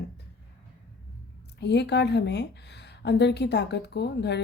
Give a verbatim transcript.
ये कार्ड हमें अंदर की ताकत को, धैर्य